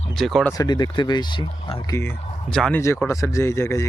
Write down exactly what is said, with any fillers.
যে কটা সেটই দেখতে পেয়েছি আর কি, জানি যে কটা সেট যে এই জায়গায়